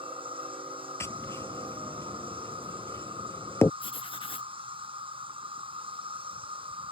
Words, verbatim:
(no speech)